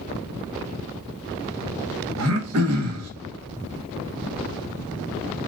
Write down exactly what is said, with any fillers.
(no speech)